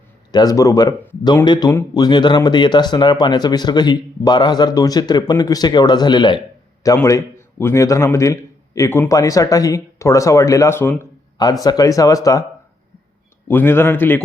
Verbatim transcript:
त्याचबरोबर दौंडेतून उजनी धरणामध्ये येत असणाऱ्या पाण्याचा विसर्गही बारा हजार दोनशे त्रेपन्न क्युसेक एवढा झालेला आहे। त्यामुळे उजनी धरणामधील एकूण पाणीसाठाही थोडासा वाढलेला असून आज सकाळी सहा वाजता उजनी धरणातील एकूण